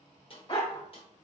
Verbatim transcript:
(no speech)